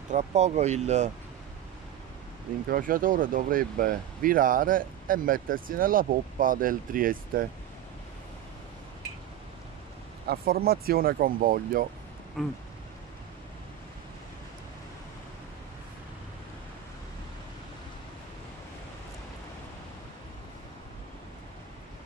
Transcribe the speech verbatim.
Tra poco il l'incrociatore dovrebbe virare e mettersi nella poppa del Trieste a formazione convoglio.